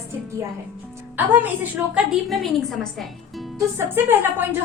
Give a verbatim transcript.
स्थित किया है। अब हम इस श्लोक का डीप में मीनिंग समझते हैं। तो सबसे पहला पॉइंट जो